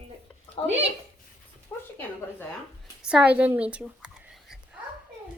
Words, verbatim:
Nick! Koş kendi koy ya. Sorry, I didn't mean to.